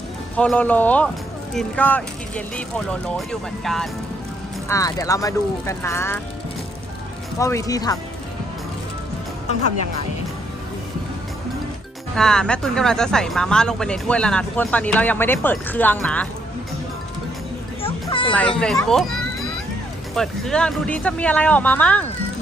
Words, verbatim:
โพโลโลกินก็กินเยลลี่โพโลโลอยู่เหมือนกันอ่าเดี๋ยวเรามาดูกันนะว่าวิธีทำต้องทำยังไงอ่าแม่ตุนกำลังจะใส่มาม่าลงไปในถ้วยแล้วนะทุกคนตอนนี้เรายังไม่ได้เปิดเครื่องนะในเฟซบุ๊กเปิดเครื่องดูดิจะมีอะไรออกมามั่ง